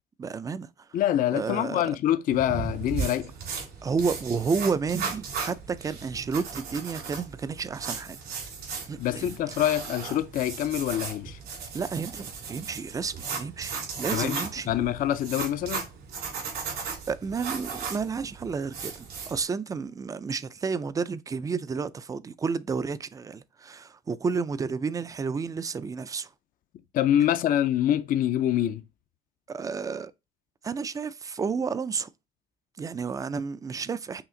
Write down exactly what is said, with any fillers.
بأمانة. لا، لا، لا، أنت معاكم آآ أنشيلوتي بقى الدنيا رايقة. هو وهو ماشي حتى كان أنشيلوتي الدنيا كانت ما كانتش أحسن حاجة. بس أنت في رأيك أنشيلوتي هيكمّل والّا هيمشي؟ لأ هيمشي، هيمشي رسمي هيمشي، لازم كمان! يمشي. بعد ما يخلّص الدوري مثلًا؟ أ ما ما لهاش حل غير كده، أصل أنت م مش هتلاقي مدرب كبير دلوقتي فاضي، كل الدوريات شغالة، وكل المدربين الحلوين لسه بينافسوا. طب مثلًا ممكن يجيبوا مين؟ آآ أنا شايف هو ألونسو، يعني هو أنا م مش شايف إح